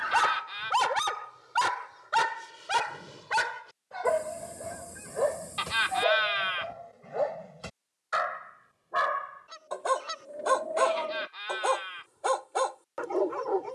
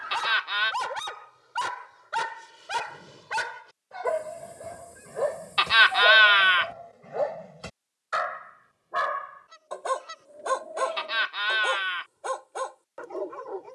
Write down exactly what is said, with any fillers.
(no speech)